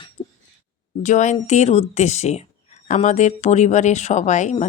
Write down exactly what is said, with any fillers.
জয়ন্তীর উদ্দেশ্যে আমাদের পরিবারের সবাই